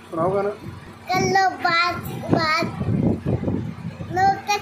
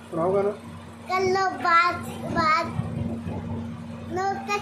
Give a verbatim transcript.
सुनाओ गाना। कर लो बात बात नो